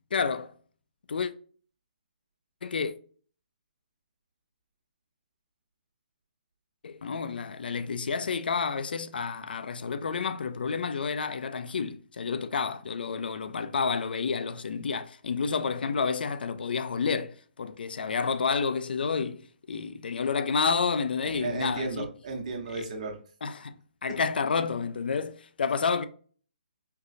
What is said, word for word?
Claro, tuve que, ¿no? La, la electricidad se dedicaba a veces a, a resolver problemas, pero el problema yo era, era tangible. O sea, yo lo tocaba, yo lo, lo, lo palpaba, lo veía, lo sentía. E incluso, por ejemplo, a veces hasta lo podías oler, porque se había roto algo, qué sé yo, y, y tenía olor a quemado, ¿me entendés? Y Eh, nada, sí, Entiendo, entiendo ese olor. acá está roto, ¿me entendés? ¿Te ha pasado que